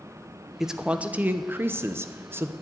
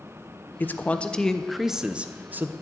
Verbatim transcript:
its quantity increases. So